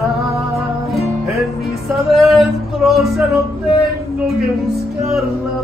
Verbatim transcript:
En mis adentros ya no tengo que buscarla.